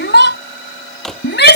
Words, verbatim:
(no speech)